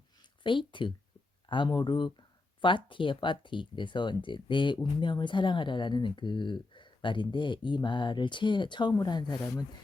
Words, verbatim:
페이트, 아모르 파티에 파티. 그래서 이제 내 운명을 사랑하라라는 그 말인데, 이 말을 채, 처음으로 한 사람은